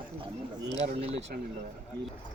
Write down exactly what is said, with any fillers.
ఇంకా రెండు నెలలు ఇచ్చినా